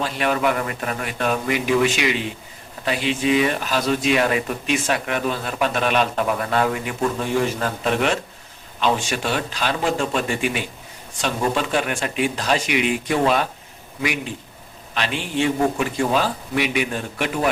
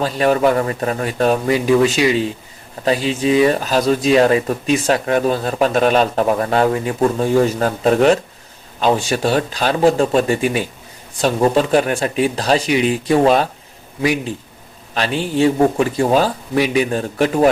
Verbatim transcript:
म्हणल्यावर बघा मित्रांनो, इथं मेंढी व शेळी, आता ही जी हा जो जी आर आहे तो तीस अकरा दोन हजार पंधराला आलता बघा. नाविन्यपूर्ण योजनेअंतर्गत अंशतः ठाणबद्ध पद्धतीने संगोपन करण्यासाठी दहा शेळी किंवा मेंढी आणि एक बोकड किंवा मेंढी नर गट